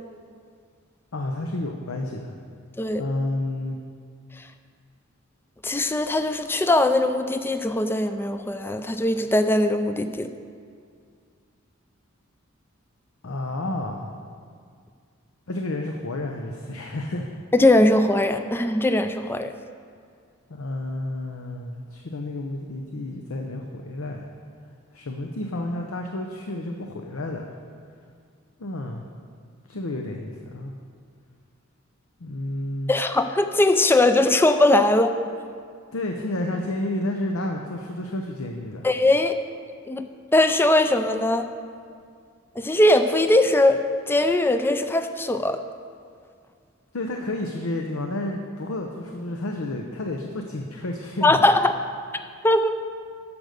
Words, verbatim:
啊，它是有关系的。对。嗯。其实他就是去到了那个目的地之后，再也没有回来了，他就一直待在那个目的地。啊，那这个人是活人还是死人？这个人是活人，这个人是活人。嗯，去到那个目的地再没回来，什么地方要搭车去了就不回来了？嗯，这个有点意思啊。嗯。进去了就出不来了。对，听起来像监狱，但是哪有坐出租车去监狱的？哎，但是为什么呢？其实也不一定是监狱，可以是派出所。对，他可以去这些地方，但是不会有坐出租车，他是得他得是坐警车去。